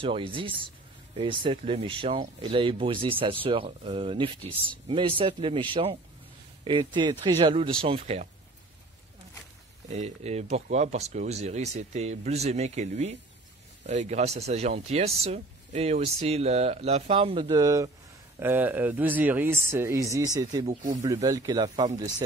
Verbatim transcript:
sœur Isis, et Seth le méchant, il a épousé sa sœur euh, Nephthys. Mais Seth le méchant était très jaloux de son frère. Et, et pourquoi? Parce que Osiris était plus aimé que lui, grâce à sa gentillesse, et aussi la, la femme de, euh, d'Osiris, Isis, était beaucoup plus belle que la femme de Seth.